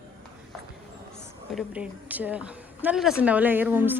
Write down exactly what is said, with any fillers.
ഒരു ബ്രിഡ്ജ്, നല്ല രസമുണ്ടാവും അല്ലേ ഈ റൂംസ്.